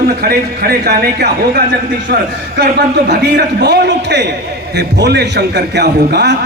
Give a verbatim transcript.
खड़े खड़े जाने क्या होगा जगदीश्वर, कर बंधु भगीरथ बोल उठे, हे भोले शंकर क्या होगा।